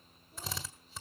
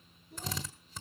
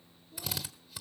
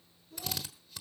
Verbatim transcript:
(no speech)